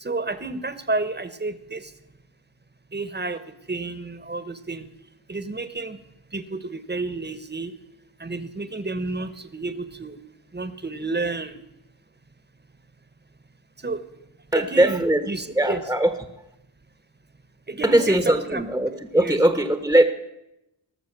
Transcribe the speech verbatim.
So I think that's why I say this A I of a thing, all those things, it is making people to be very lazy, and it is making them not to be able to want to learn. So again, you Definitely, s- yeah. yes, Uh, okay. again you Wanted said saying something something. about Uh, okay, okay, okay. Let